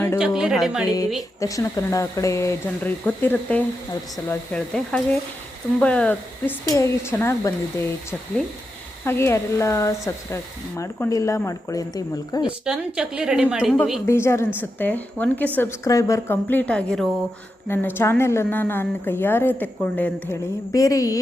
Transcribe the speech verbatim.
ದಕ್ಷಿಣ ಕನ್ನಡ ಕಡೆ ಜನರಿಗೆ ಗೊತ್ತಿರುತ್ತೆ, ಅದ್ರ ಸಲುವಾಗಿ ಹೇಳಿದೆ. ಹಾಗೆ ತುಂಬ ಕ್ರಿಸ್ಪಿಯಾಗಿ ಚೆನ್ನಾಗಿ ಬಂದಿದೆ ಈ ಚಕ್ಲಿ. ಹಾಗೆ ಯಾರೆಲ್ಲ ಸಬ್ಸ್ಕ್ರೈಬ್ ಮಾಡ್ಕೊಂಡಿಲ್ಲ ಮಾಡ್ಕೊಳ್ಳಿ ಅಂತ ಈ ಮೂಲಕ. ಇಷ್ಟೊಂದು ಚಕ್ಲಿ ರೆಡಿ ಮಾಡಿ ತುಂಬ ಬೇಜಾರು ಅನಿಸುತ್ತೆ. ಒನ್ ಕೆ ಸಬ್ಸ್ಕ್ರೈಬರ್ ಕಂಪ್ಲೀಟ್ ಆಗಿರೋ ನನ್ನ ಚಾನೆಲನ್ನು ನಾನು ಕೈಯಾರೆ ತೆಕ್ಕೊಂಡೆ ಅಂತ ಹೇಳಿ ಬೇರೆ